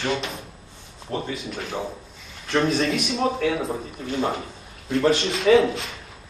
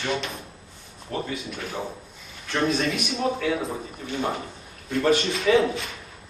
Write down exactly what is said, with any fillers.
Вот весь интеграл. Причем независимо от n, обратите внимание. При больших n